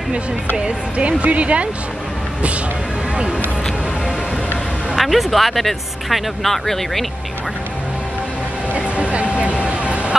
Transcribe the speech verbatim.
Mission space. Dame Judi Dench. Please. I'm just glad that it's kind of not really raining anymore. It's because I'm here.